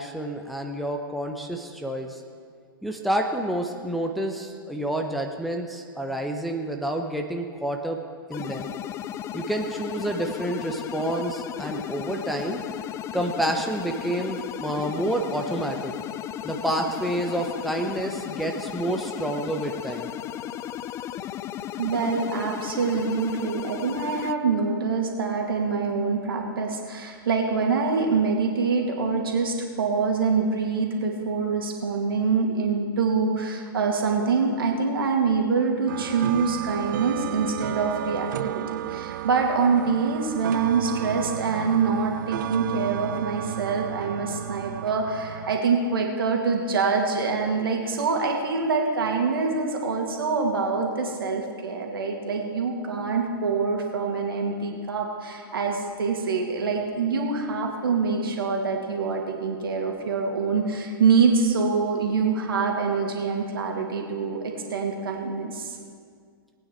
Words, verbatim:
action and your conscious choice. You start to no- notice your judgments arising without getting caught up in them. You can choose a different response, and over time, compassion became uh, more automatic. The pathways of kindness gets more stronger with time. Well, absolutely. I think I have noticed that in my own practice. Like when I meditate or just pause and breathe before responding into uh, something, I think I am able to choose kindness instead of reactivity. But on days when I'm stressed and not taking care of myself, I'm a sniper. I think quicker to judge, and like so I feel that kindness is also about the self-care, right? Like you can't pour from an empty cup, as they say. Like you have to make sure that you are taking care of your own needs so you have energy and clarity to extend kindness.